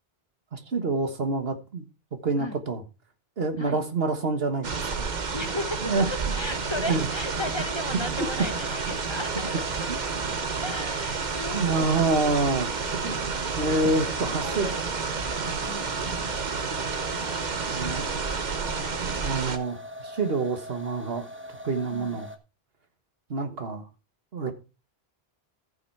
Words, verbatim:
走る王様が得意なはい。こと。え、マはい。ラス、マラソンじゃないですか。え、それ、ダジャレでもなんでもないんです。いいですか？ああ、えーっと、走る、あの、走る王様が得意なもの。なんか、